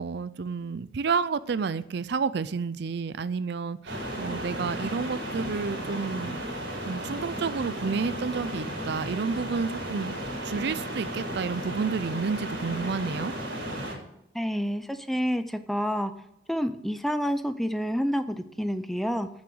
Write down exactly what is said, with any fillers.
어 좀 필요한 것들만 이렇게 사고 계신지 아니면 어 '내가 이런 것들을 좀 음 충동적으로 구매했던 적이 있다. 이런 부분은 조금 줄일 수도 있겠다.' 이런 부분들이 있는지도 궁금하네요. 네. 사실 제가 좀 이상한 소비를 한다고 느끼는 게요.